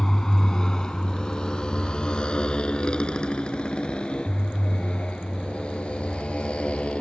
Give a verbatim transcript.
(no speech)